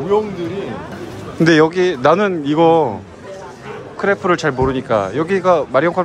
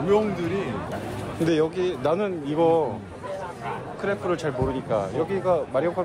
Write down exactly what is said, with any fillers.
모형들이. 근데 여기 나는 이거 크래프를 잘 모르니까 여기가 마리오 카르트